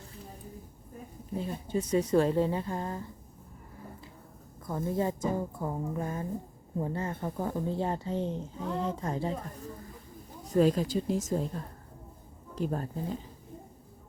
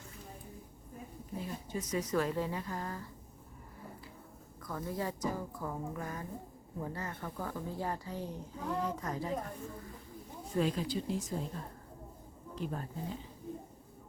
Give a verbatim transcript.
นี่ค่ะชุดสวยๆเลยนะคะขออนุญาตเจ้าของร้านหัวหน้าเขาก็อนุญาตให้ให้ให้ถ่ายได้ค่ะสวยค่ะชุดนี้สวยค่ะกี่บาทนะเนี่ย